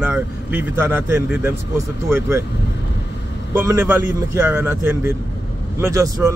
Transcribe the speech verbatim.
or leave it unattended. Them supposed to tow it away. But I never leave my car unattended. I just run